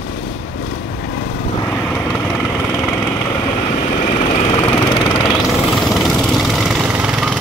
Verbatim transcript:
(no speech)